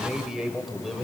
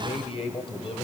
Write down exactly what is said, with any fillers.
may be able to live